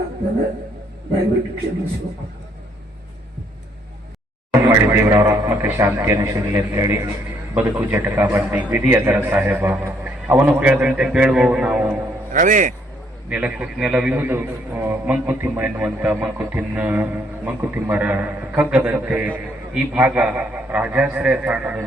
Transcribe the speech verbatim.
ನನ್ನ ದಯವಿಟ್ಟು ಕ್ಷಮಿಸಬೇಕು. ಮಾಡಿದ್ದೇವರ ಅವರ ಆತ್ಮಕ್ಕೆ ಶಾಂತಿಯನ್ನು ಸಿಗಲಿ ಅಂತ ಹೇಳಿ ಬದುಕು ಜಟಕ ಬಂಡಿ ವಿಧಿ ಅದರ ಸಾಹೇಬ ಅವನು ಕೇಳದಂತೆ ಕೇಳುವವು ನಾವು ನೆಲ ನೆಲವಿರುವುದು ಮಂಕುತಿಮ್ಮ ಎನ್ನುವಂತ ಮಂಕುತಿನ್ನ ಮಂಕುತಿಮ್ಮರ ಕಗ್ಗದಂತೆ ಈ ಭಾಗ ರಾಜಾಶ್ರಯ ತಾಣದ